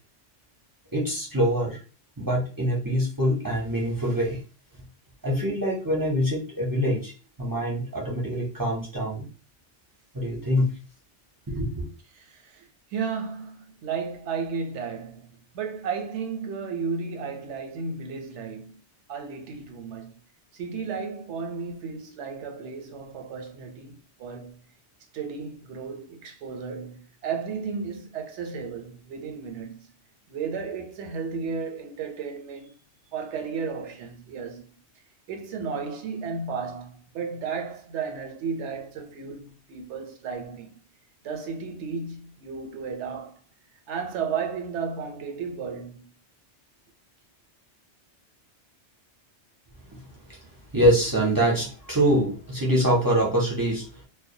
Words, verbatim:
It's slower, but in a peaceful and meaningful way. I feel like when I visit a village, my mind automatically calms down. What do you think? Yeah, like I get that. But I think uh, Yuri idealizing village life a little too much. City life for me feels like a place of opportunity, work, study, growth, exposure. Everything is accessible within minutes. Whether it's a healthcare, entertainment, or career options, yes. It's noisy and fast, but that's the energy that's a fuel peoples like me. The city teach you to adapt and survive in the competitive world. Yes, and that's true. Cities offer opportunities